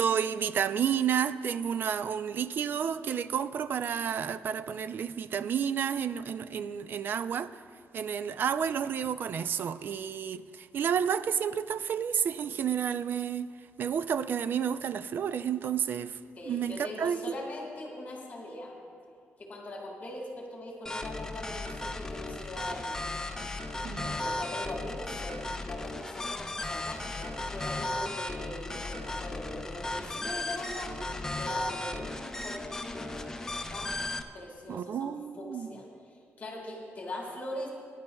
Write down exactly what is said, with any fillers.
doy vitaminas, tengo una, un líquido que le compro para, para ponerles vitaminas en, en, en, en agua, en el agua y los riego con eso. Y, y la verdad es que siempre están felices en general, me, me gusta porque a mí me gustan las flores, entonces Eh, me yo encanta. tengo solamente una azalea, que cuando la compré el experto me dijo no la ponga en el piso porque no se le va a dañar. Pero la tengo aquí en el suelo, la tengo sana acá, yo la tengo de, de cuando le doy una medicina de planta, me da un jardín, ah, preciosos, son Oh, fucsia. Claro que te da flores